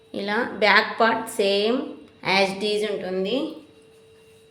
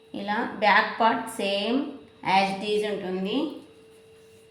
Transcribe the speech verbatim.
ఇలా back part same as it is ఉంటుంది.